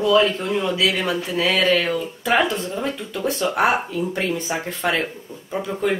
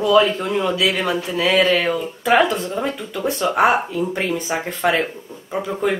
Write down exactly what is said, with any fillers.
ruoli che ognuno deve mantenere o... Tra l'altro secondo me tutto questo ha in primis a che fare proprio col